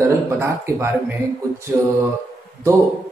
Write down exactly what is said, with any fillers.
तरल पदार्थ के बारे में कुछ दो